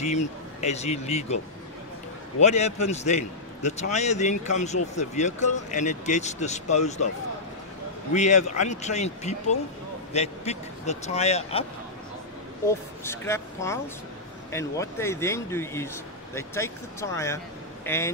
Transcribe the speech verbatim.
deemed as illegal. What happens then? The tire then comes off the vehicle and it gets disposed of. We have untrained people that pick the tire up off scrap piles, and what they then do is they take the tire and